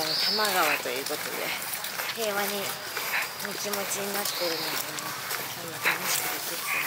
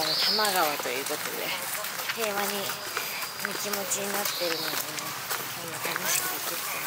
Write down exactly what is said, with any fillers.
多摩川ということで平和にムキムチになってるのでね、今日も楽しくできるかな。